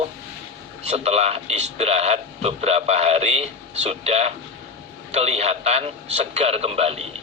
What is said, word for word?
setelah istirahat beberapa hari sudah kelihatan segar kembali.